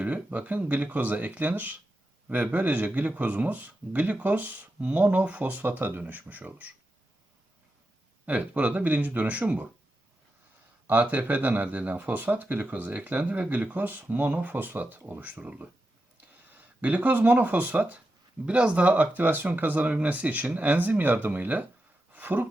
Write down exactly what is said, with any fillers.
bakın glikoza eklenir ve böylece glikozumuz glikoz monofosfata dönüşmüş olur. Evet, burada birinci dönüşüm bu. A T P'den elde edilen fosfat glikoza eklendi ve glikoz monofosfat oluşturuldu. Glikoz monofosfat biraz daha aktivasyon kazanabilmesi için enzim yardımıyla fruktozun